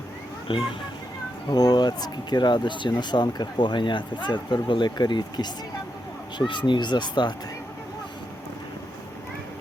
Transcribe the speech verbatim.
От, скільки радості на санках поганяти. Це тепер велика рідкість, щоб сніг застати.